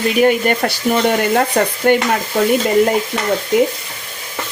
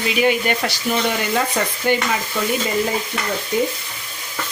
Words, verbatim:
Video ಇದೆ first ನೋಡೋರೆಲ್ಲ subscribe ಮಾಡ್ಕೊಳ್ಳಿ, bell icon ಒತ್ತಿ.